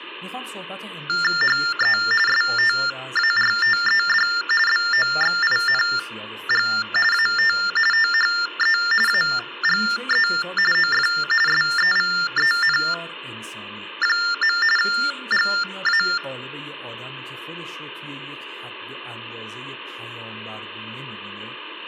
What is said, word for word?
میخوام صحبت امروز رو با یک برداشت آزاد از نیچه شروع کنم و بعد با سبک و سیاق خودم بحث رو ادامه بدم. دوستان من، نیچه یک کتابی داره به اسم انسانی بسیار انسانی که توی این کتاب میاد توی قالب یه آدمی که خودش رو توی یک حد و اندازه پیامبرگونه میبینه